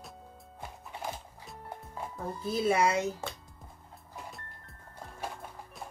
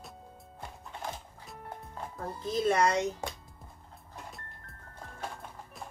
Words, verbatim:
ang kilay.